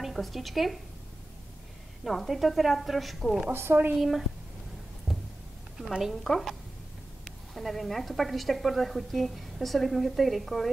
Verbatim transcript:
kostičky. No, teď to teda trošku osolím. Malinko. Já nevím jak, to pak když tak podle chuti dosolit můžete kdykoliv.